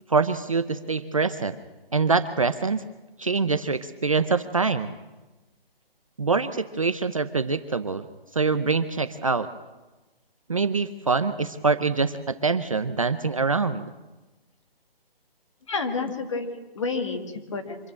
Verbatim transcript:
forces you to stay present, and that presence changes your experience of time. Boring situations are predictable, so your brain checks out. Maybe fun is partly just attention dancing around. Yeah, that's a great way to put it.